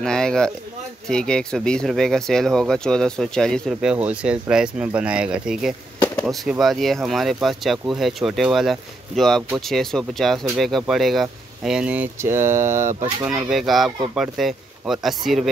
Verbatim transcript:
बनाएगा, ठीक है। एक सौ बीस रुपये का सेल होगा, चौदह सौ चालीस रुपये होल सेल प्राइस में बनाएगा, ठीक है। उसके बाद ये हमारे पास चाकू है छोटे वाला, जो आपको छः सौ पचास रुपये का पड़ेगा, यानी पचपन रुपये का आपको पड़ता है और अस्सी रुपये